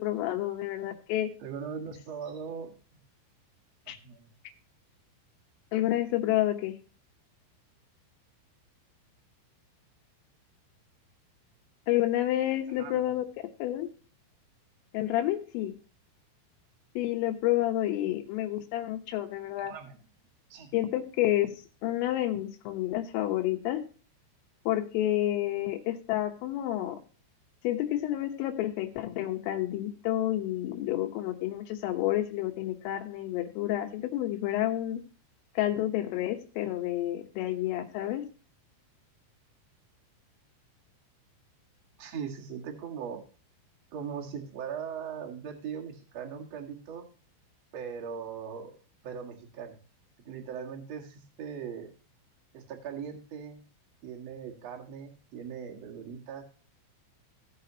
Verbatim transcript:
probado, de verdad que... ¿Alguna vez lo has probado? ¿Alguna vez lo he probado qué? ¿Alguna vez lo he probado qué? Perdón. ¿El ramen? Sí. Sí, lo he probado y me gusta mucho, de verdad. Sí. Siento que es una de mis comidas favoritas porque está como, siento que es una mezcla perfecta entre un caldito y luego como tiene muchos sabores y luego tiene carne y verdura. Siento como si fuera un caldo de res, pero de, de allá, ¿sabes? Sí, se siente como, como si fuera un platillo mexicano, un caldito, pero, pero mexicano. Literalmente es este, está caliente, tiene carne, tiene verdurita